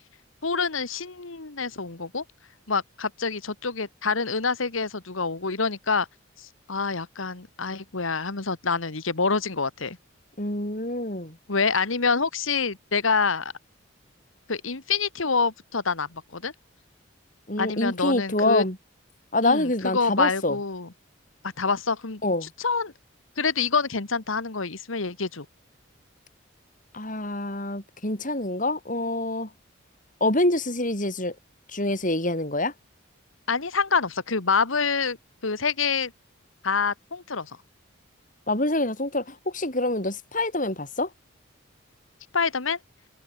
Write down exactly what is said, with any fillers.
토르는 신에서 온 거고, 막 갑자기 저쪽에 다른 은하 세계에서 누가 오고 이러니까, 아, 약간, 아이고야 하면서 나는 이게 멀어진 것 같아. 음, 왜? 아니면 혹시 내가 그 인피니티 워부터 난 안 봤거든? 음, 아니면 너는 인피니트 그, 워. 아, 나는 음, 그래서 난 그거 다 봤어. 말고, 아, 다 봤어? 그럼 어. 추천, 그래도 이거는 괜찮다 하는 거 있으면 얘기해줘. 아, 괜찮은가? 어, 어벤져스 시리즈 주, 중에서 얘기하는 거야? 아니, 상관없어. 그 마블 그 세계 다 통틀어서. 마블 세계 다 통틀어. 혹시 그러면 너 스파이더맨 봤어? 스파이더맨?